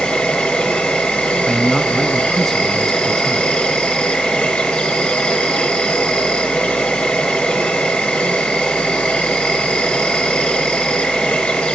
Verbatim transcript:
I am not writing principalized for time.